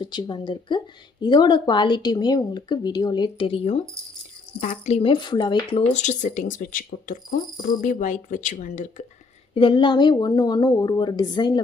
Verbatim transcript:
வச்சு வந்திருக்கு. இதோட குவாலிட்டியுமே உங்களுக்கு வீடியோலே தெரியும். பேக்லேயுமே ஃபுல்லாகவே க்ளோஸ்டு செட்டிங்ஸ் வச்சு கொடுத்துருக்கோம். ரூபி ஒயிட் வச்சு வந்திருக்கு. இது எல்லாமே ஒன்று ஒன்று ஒரு ஒரு டிசைனில்